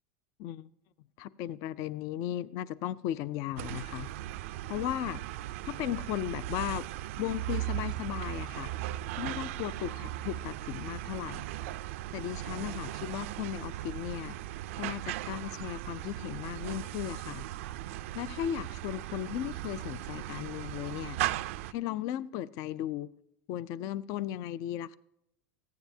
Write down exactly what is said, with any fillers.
อืม ถ้าเป็นประเด็นนี้นี่น่าจะต้องคุยกันยาวนะคะ เพราะว่าถ้าเป็นคนแบบว่าวงคุยสบาย ๆ อะค่ะ ก็ไม่ต้องกลัวถูกขัด ถูกตัดสินมากเท่าไร แต่ดิฉันน่ะค่ะคิดว่าคนในออฟฟิศเนี่ยก็น่าจะกล้าแชร์ความคิดเห็นมากยิ่งขึ้นอะค่ะ แล้วถ้าอยากชวนคนที่ไม่เคยสนใจการเมืองเลยเนี่ยให้ลองเริ่มเปิดใจดู ควรจะเริ่มต้นยังไงดีล่ะ?